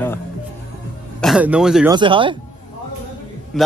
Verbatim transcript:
No one's there. You want to say hi?